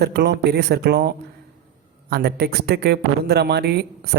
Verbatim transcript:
சர்க்கிளும் பெரிய சர்க்கிளும் அந்த டெக்ஸ்ட்டுக்கு பொருந்துகிற மாதிரி